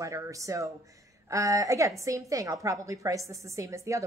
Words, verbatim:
sweater. So uh, again, same thing. I'll probably price this the same as the other